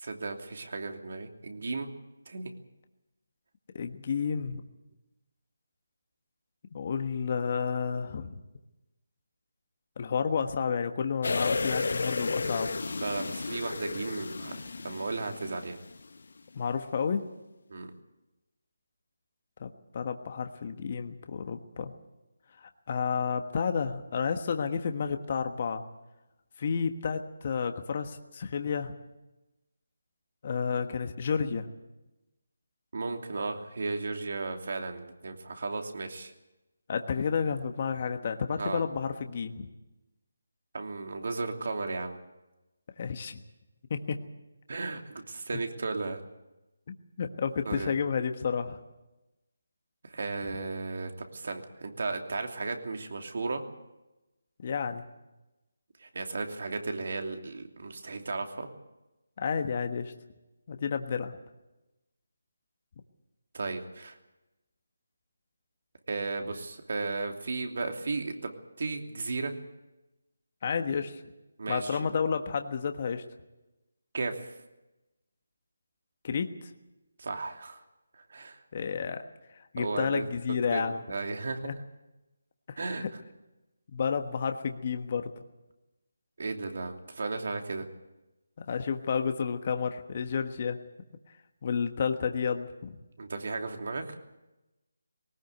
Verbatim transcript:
تصدق مفيش حاجة في دماغي. الجيم تاني. الجيم. نقول آه، الحوار بقى صعب يعني، كل ما مع الوقت بيعدي الحوار بيبقى صعب. لا لا، بس في واحدة جيم لما أقولها هتزعل يعني. معروف قوي. مم. طب بلد بحرف الجيم بأوروبا. آه بتاع ده أنا لسه أنا جه في دماغي بتاع أربعة. في بتاعت آه، كفارة سيسيليا. آه كانت جورجيا. ممكن اه، هي جورجيا فعلا تنفع، خلاص ماشي. أنت كده كان في دماغك حاجة تانية، طب هات لي بلد اه، بحرف الجيم. أم جزر القمر يا عم. ماشي. كنت استنيك تقولها. لو كنتش طيب. هجيبها دي بصراحة. آه... طب استنى، انت انت عارف حاجات مش مشهورة؟ يعني يعني اسألك في الحاجات اللي هي المستحيل تعرفها. عادي عادي قشطة، ادينا بنلعب. طيب. آه بص، آه في بقى في طب تيجي جزيرة. عادي قشطة. مع ماشي. طالما دولة بحد ذاتها قشطة. كاف. كريت. صح. إيه، هو جبتها لك جزيرة يا عم. التطبيق أيوة. بلد بحرف الجيم برضه. ايه ده؟ لا متفقناش على كده. اشوف بقى جزر القمر جورجيا والتالتة دي يلا. انت في حاجة في دماغك؟